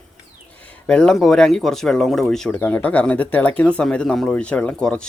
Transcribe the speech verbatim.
വെള്ളം പോരാങ്കിൽ കുറച്ച് വെള്ളവും കൂടെ ഒഴിച്ചു കൊടുക്കാം കേട്ടോ. കാരണം ഇത് തിളയ്ക്കുന്ന സമയത്ത് നമ്മൾ ഒഴിച്ച വെള്ളം കുറച്ച്